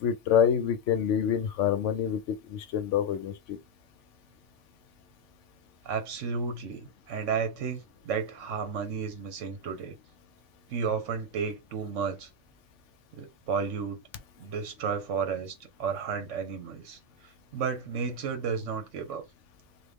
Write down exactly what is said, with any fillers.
we try, we can live in harmony with it instead of against it. Absolutely. And I think that harmony is missing today. We often take too much, pollute, destroy forest, or hunt animals. But nature does not give up.